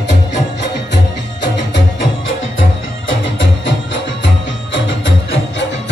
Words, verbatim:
(no speech)